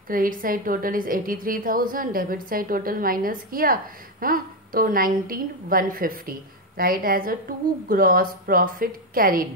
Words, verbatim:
credit side total is eighty three thousand, debit side total minus किया हाँ तो nineteen one fifty, right as a to gross profit carried